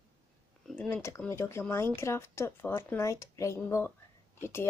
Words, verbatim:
ovviamente come giochi a Minecraft, Fortnite, Rainbow, G T